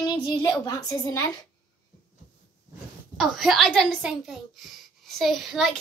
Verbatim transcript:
You need to do little bounces and then... Oh, I've done the same thing. So, like...